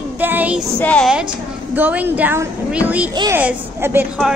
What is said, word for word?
They said going down really is a bit hard.